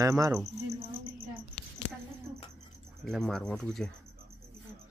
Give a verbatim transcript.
मैं मारूं ले मारूंगा तुझे।